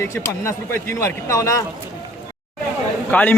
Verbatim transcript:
एकशे पन्नास रुपये तीन वार कितना होना काली